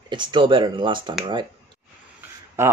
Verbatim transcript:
it's still better than last time, alright?